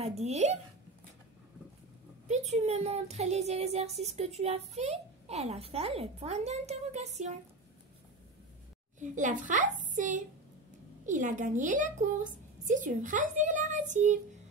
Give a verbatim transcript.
Regardez. Peux-tu me montrer les exercices que tu as faits? Elle a fait le point d'interrogation. La phrase c'est « Il a gagné la course ». C'est une phrase déclarative.